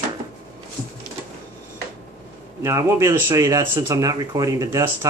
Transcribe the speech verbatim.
Now I won't be able to show you that since I'm not recording the desktop.